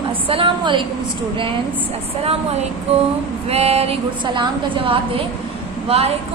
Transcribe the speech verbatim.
अस्सलाम वालेकुम स्टूडेंट्स, अस्सलाम वालेकुम। वेरी गुड, सलाम का जवाब दें। वालेकुम